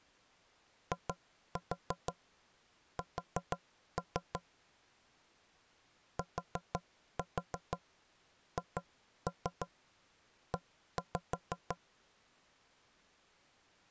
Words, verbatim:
(no speech)